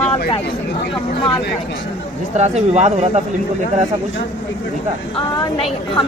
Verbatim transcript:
कमाल का एक्शन। जिस तरह से विवाद हो रहा था फिल्म को लेकर, ऐसा कुछ देखा? नहीं, हम